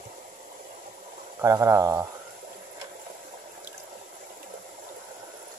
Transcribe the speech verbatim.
カラカラ